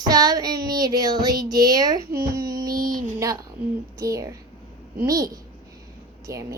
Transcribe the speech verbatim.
Stop immediately, dear me. No, dear me. Dear me.